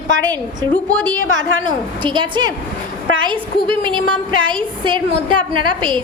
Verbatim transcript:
পারেন, রূপো দিয়ে বাঁধানো, ঠিক আছে। প্রাইস খুবই মিনিমাম প্রাইসের মধ্যে আপনারা পেয়ে